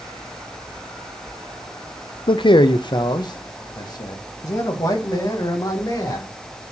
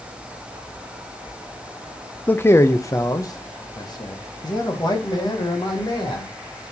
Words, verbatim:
"Look here, you fellows," I said. "Is that a white man or am I mad?"